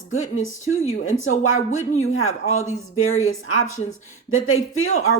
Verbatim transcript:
goodness to you. And so why wouldn't you have all these various options that they feel are